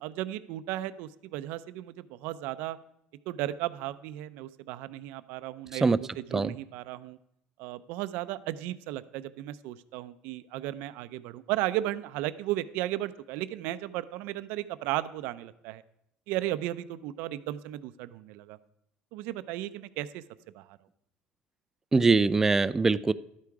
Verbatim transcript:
अब जब ये टूटा है तो उसकी वजह से भी मुझे बहुत ज़्यादा एक तो डर का भाव भी है, मैं उससे बाहर नहीं आ पा रहा हूँ, नए समझ लोगों से सकता जुड़ हूँ। नहीं पा रहा हूँ। अ, बहुत ज़्यादा अजीब-सा लगता है जब भी मैं सोचता हूँ कि अगर मैं आगे बढ़ूँ और आगे बढ़ हालाँकि वो व्यक्ति आगे बढ़ चुका है, लेकिन मैं जब बढ़ता हूँ ना मेरे अंदर एक अपराध बोध आने लगता है कि अरे! अभी-अभी तो टूटा और एकदम से मैं दूसरा ढूँढने लगा। तो मुझे बताइए कि मैं कैसे इस सब से बाहर आऊँ? जी, मैं बिल्कुल